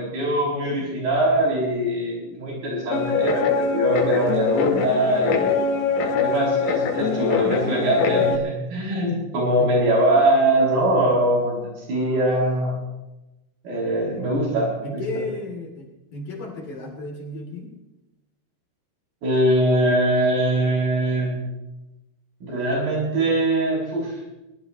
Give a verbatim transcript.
Partió muy original y muy interesante, ¿eh? Yo era muy adulta y además es, es chulo que es elegante, como medieval, ¿no? O fantasía. Eh, me gusta, ¿En me gusta. qué, en qué parte quedaste de Shingeki? Eh, realmente, uf,